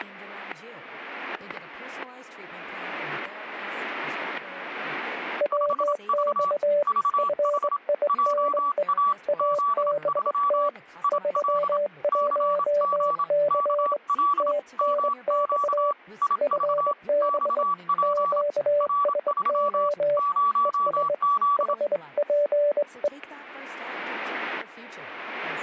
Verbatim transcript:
themed around you. You'll get a personalized treatment plan from a therapist, prescriber, or in a safe and judgment-free space. Your cerebral therapist or prescriber will outline a customized plan with clear milestones along the way, so you can get to feeling your best. With Cerebral, you're not alone in your mental health journey. We're here to empower you to live a fulfilling life. So take that first step towards a brighter future.